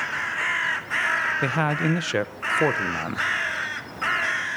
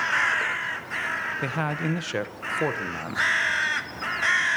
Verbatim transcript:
They had in the ship forty men.